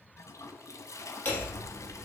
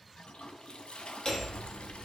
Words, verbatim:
(no speech)